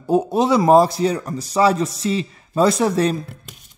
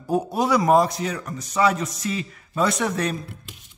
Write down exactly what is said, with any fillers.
all, all the marks here on the side, you'll see most of them